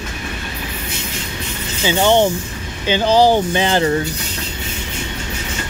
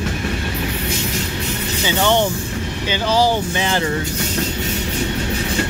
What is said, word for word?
in all in all matters